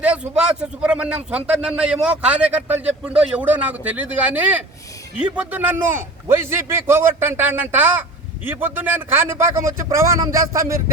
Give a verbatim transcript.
అదే సుభాష్ సుబ్రహ్మణ్యం సొంత నిర్ణయమో కార్యకర్తలు చెప్పిండో ఎవడో నాకు తెలియదు కానీ ఈ పొద్దు నన్ను వైసీపీ కోవర్ట్ అంటాడంట. ఈ పొద్దు నేను కాణిపాకం వచ్చి ప్రమాణం చేస్తా మీరు